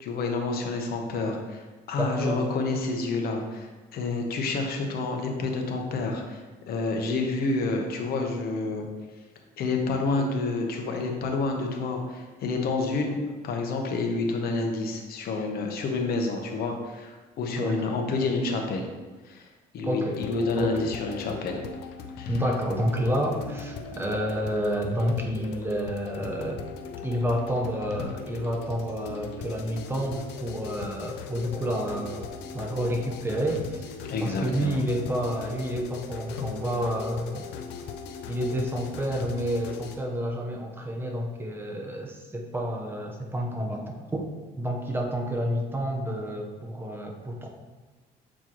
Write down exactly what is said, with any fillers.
Tu vois, il a mentionné son père. Ah, je D'accord. reconnais ces yeux-là. Euh, tu cherches ton l'épée de ton père. Euh, j'ai vu, euh, tu vois, je, elle est pas loin de, tu vois, elle est pas loin de toi. Elle est dans une, par exemple, et il lui donne un indice sur une, sur une maison, tu vois, ou sur une, on peut dire une chapelle. Il Ok, lui, il lui donne un ok. indice sur une chapelle. D'accord, donc là, euh, donc il, euh, il va attendre, euh, il va attendre euh, que la nuit tombe pour, euh, pour du coup la, la récupérer. Parce que lui, Exactement. il est pas, lui, il est pas pour le combat. euh, Il aidait son père, mais son père ne l'a jamais entraîné, donc euh, c'est pas, euh, c'est pas un combattant. Donc il attend que la nuit tombe euh, pour, euh, pour